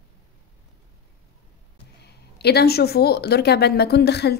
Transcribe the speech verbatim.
اذا شوفوا دركا بعد ما كنت دخلت